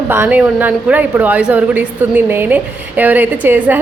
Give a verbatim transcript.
బాగానే ఉన్నాను కూడా. ఇప్పుడు వాయిస్ ఓవర్ కూడా ఇస్తుంది నేనే. ఎవరైతే చేశారో